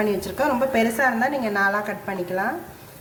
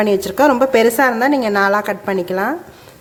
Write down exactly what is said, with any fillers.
பண்ணி வச்சுருக்கேன். ரொம்ப பெருசாக இருந்தால் நீங்கள் நாலாக கட் பண்ணிக்கலாம்.